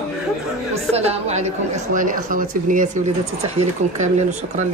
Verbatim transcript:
والسلام عليكم اخواني اخواتي بنياتي وليداتي، تحيه لكم كاملين وشكرا.